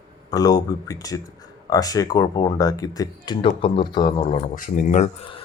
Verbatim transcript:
പ്രലോഭിപ്പിച്ച് ആശയക്കുഴപ്പമുണ്ടാക്കി തെറ്റിൻ്റെ ഒപ്പം നിർത്തുക എന്നുള്ളതാണ്. പക്ഷെ നിങ്ങൾ